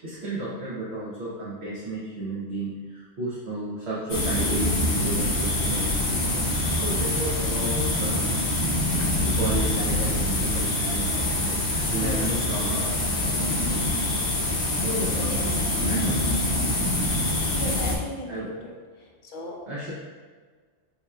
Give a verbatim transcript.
Skilled doctor, but also compassionate human being who uh, serve society with compassion. So this was about uh, college life and mental health and learning from So, uh, and yes, I agree I with you. So, uh, sure.